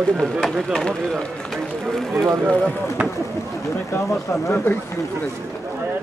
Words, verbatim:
Yemek daha var sana.